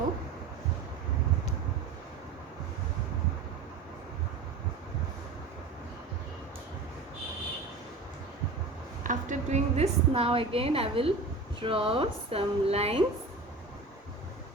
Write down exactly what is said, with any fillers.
After doing this, now again I will draw some lines.